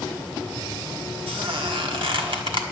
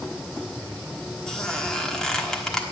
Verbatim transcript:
(no speech)